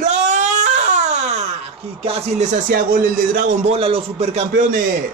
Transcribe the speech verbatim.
¡Ah! Y casi les hacía gol el de Dragon Ball a los supercampeones.